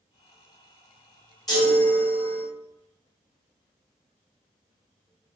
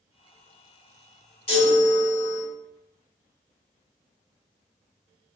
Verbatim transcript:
(no speech)